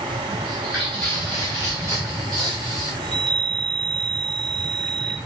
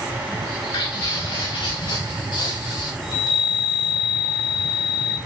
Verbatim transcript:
(no speech)